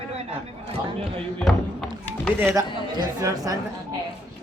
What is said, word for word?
Bir de sen